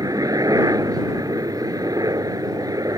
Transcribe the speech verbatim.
(no speech)